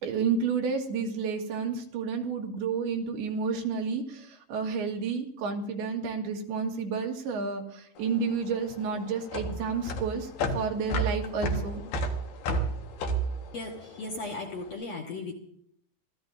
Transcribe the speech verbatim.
includes these lessons, student would grow into emotionally uh, healthy, confident, and responsible uh, individuals, not just exam scores for their life also. Yeah, yes, I, I totally agree with